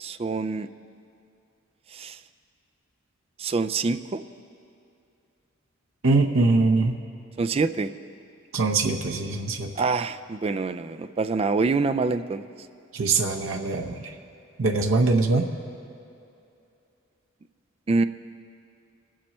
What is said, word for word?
Son, son cinco, Mm, mm. son siete. Son siete, sí, son siete. Ah, bueno, bueno, bueno, no pasa nada. Voy una mala entonces. Listo, dale, dale, dale, dale. ¿Denés one, denés one? Mm,